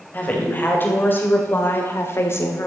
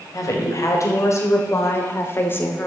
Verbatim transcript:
haven't you had yours? he replied, half facing her.